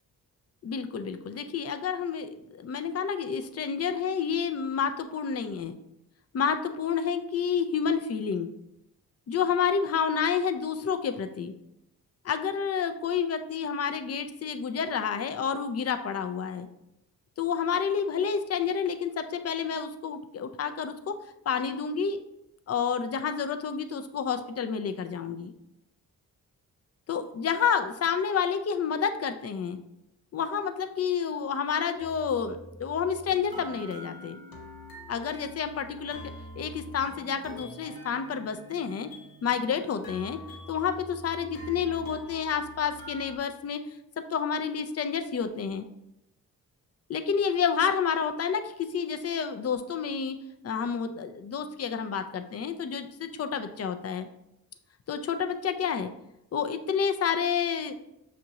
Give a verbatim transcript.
बिल्कुल, बिल्कुल। देखिए, अगर हमें मैंने कहा ना कि स्ट्रेंजर है, ये महत्वपूर्ण नहीं है। महत्वपूर्ण है कि ह्यूमन फीलिंग, जो हमारी भावनाएँ हैं दूसरों के प्रति। अगर कोई व्यक्ति हमारे गेट से गुज़र रहा है और वो गिरा पड़ा हुआ है, तो वो हमारे लिए भले स्ट्रेंजर है, लेकिन सबसे पहले मैं उसको उठ उठाकर उसको पानी दूँगी और जहाँ ज़रूरत होगी तो उसको हॉस्पिटल में लेकर जाऊँगी। तो जहाँ सामने वाले की हम मदद करते हैं, वहाँ मतलब कि वो हमारा जो वो हम स्ट्रेंजर तब नहीं रह जाते। अगर जैसे आप पर्टिकुलर के एक स्थान से जाकर दूसरे स्थान पर बसते हैं, माइग्रेट होते हैं, तो वहाँ पे तो सारे जितने लोग होते हैं आस-पास के नेबर्स में, सब तो हमारे लिए स्ट्रेंजर्स ही होते हैं। लेकिन ये व्यवहार हमारा होता है ना कि किसी जैसे दोस्तों में ही हम होत दोस्त की अगर हम बात करते हैं, तो जो जैसे छोटा बच्चा होता है, तो छोटा बच्चा क्या है, वो इतने सारे